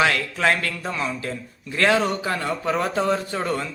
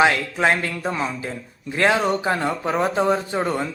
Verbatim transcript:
Bye climbing the mountain. गिर्यारोहकानं पर्वतावर चढून